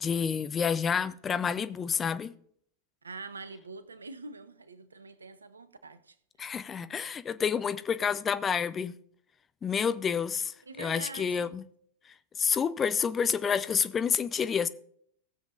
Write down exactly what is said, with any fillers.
de viajar pra Malibu, sabe? Ah, Malibu também, o meu marido também tem essa vontade. Eu tenho muito por causa da Barbie. Meu Deus, eu Então, acho que pra, eu super, super, super, acho que eu super me sentiria.